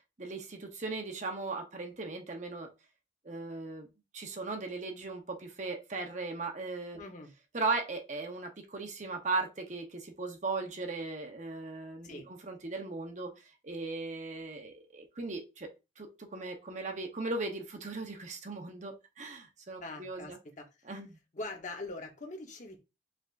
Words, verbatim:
Delle istituzioni diciamo apparentemente almeno, uhm, ci sono delle leggi un po' più fe ferree, ma, ehm, Mh-mh. però è è una piccolissima parte che che si può svolgere, ehm, nei Sì. confronti del mondo, ehm, e quindi cioè tu tu come come la ve come lo vedi il futuro di questo mondo? Sono Ah, curiosa. caspita. Eh. Guarda, allora, come dicevi